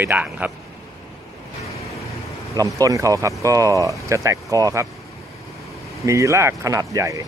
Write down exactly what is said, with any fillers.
ด่างครับลำต้นเขาครับก็จะแตกกอครับมีรากขนาดใหญ่